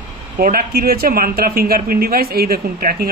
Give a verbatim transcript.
Product কি রয়েছে, mantra fingerprint device. এই দেখুন ট্র্যাকিং